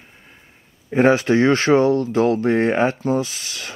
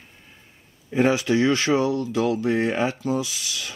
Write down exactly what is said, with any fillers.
It has the usual Dolby Atmos